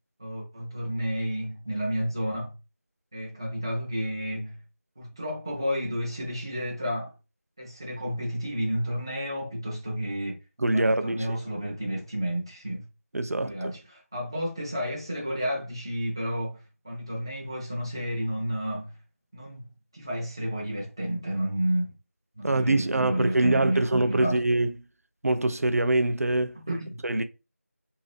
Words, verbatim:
o tornei nella mia zona. È capitato che purtroppo poi dovessi decidere tra essere competitivi in un torneo piuttosto che fare il torneo Goliardici. solo per divertimenti, sì. Esatto. Goliardici. A volte, sai, essere goliardici, però quando i tornei poi sono seri non, non ti fa essere poi divertente, non, non Ah, ti rendi dici- ah, proprio perché gli divertente come altri sono risultato. presi molto seriamente, cioè lì.